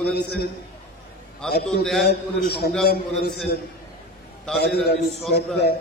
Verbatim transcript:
করেছেন, আত্মত্যাগ করে সংগ্রাম করেছেন, তাদের আমি শ্রদ্ধা